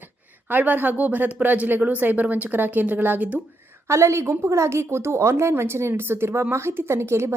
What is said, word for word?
ಆಳ್ವಾರ್ ಹಾಗೂ ಭರತ್ಪುರ ಜಿಲ್ಲೆಗಳು ಸೈಬರ್ ವಂಚಕರ ಕೇಂದ್ರಗಳಾಗಿದ್ದು, ಅಲ್ಲಲ್ಲಿ ಗುಂಪುಗಳಾಗಿ ಕೂತು ಆನ್ಲೈನ್ ವಂಚನೆ ನಡೆಸುತ್ತಿರುವ ಮಾಹಿತಿ ತನಿಖೆಯಲ್ಲಿ